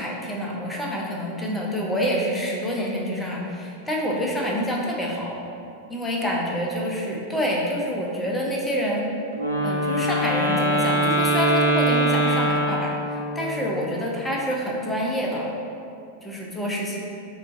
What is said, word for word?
天呐，我上海可能真的对我也是十多年前去上海，但是我对上海印象特别好，因为感觉就是对，就是我觉得那些人，嗯，就是上海人怎么讲，就是虽然说他会给你讲上海话吧，但是我觉得他是很专业的，就是做事情。